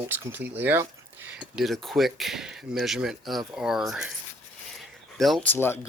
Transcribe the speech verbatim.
bolts completely out. Did a quick measurement of our belts, a lot